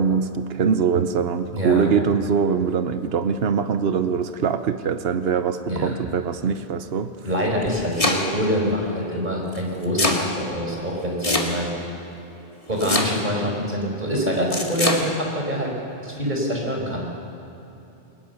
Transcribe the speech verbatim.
man uns gut kennt, so wenn es dann um die Kohle ja. geht und so, wenn wir dann irgendwie doch nicht mehr machen, so, dann soll das klar abgeklärt sein, wer was bekommt ja. und wer was nicht, weißt du? Leider ist halt die Kohle halt immer ein großes Anspruch, auch wenn es dann organische Weihnachten sind. So ist halt als Kohle ein Faktor, der halt vieles zerstören kann.